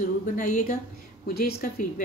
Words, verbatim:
ज़रूर बनाइएगा, मुझे इसका फीडबैक